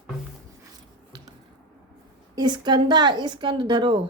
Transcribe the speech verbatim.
स्कंदा स्कंद धरो,